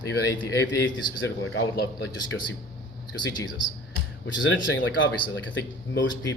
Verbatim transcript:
Even atheist, atheist specifically, like I would love like just go see, go see Jesus, which is an interesting. Like obviously, like I think most people.